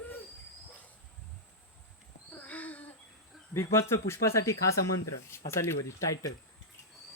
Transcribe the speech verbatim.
Big बॉसचं पुष्पासाठी खास आमंत्रण असा लिहिली टायटल.